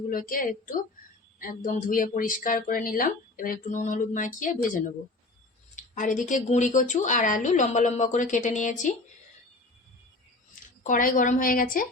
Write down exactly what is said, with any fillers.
গুলোকে একটু একদম ধুয়ে পরিষ্কার করে নিলাম। এবার একটু নুন হলুদ মাখিয়ে ভেজে নেব। আর এদিকে গুঁড়ি কচু আর আলু লম্বা লম্বা করে কেটে নিয়েছি। কড়াই গরম হয়ে গেছে,